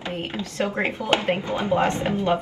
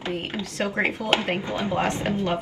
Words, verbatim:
I am so grateful and thankful and blessed and love